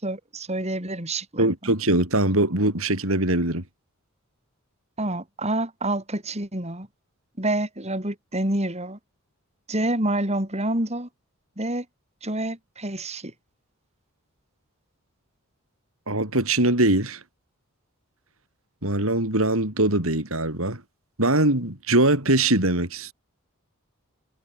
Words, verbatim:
sö söyleyebilirim O, şıkları da. çok iyi olur. Tamam, bu bu bu şekilde bilebilirim. Tamam. A. Al Pacino, B. Robert De Niro, C. Marlon Brando, D. Joe Pesci. Al Pacino değil. Marlon Brando da değil galiba. Ben Joe Pesci demek istiyorum.